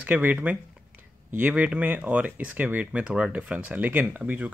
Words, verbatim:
इसके वेट में, ये वेट में और इसके वेट में थोड़ा डिफरेंस है, लेकिन अभी जो